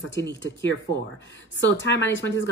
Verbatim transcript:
that you need to care for. So time management is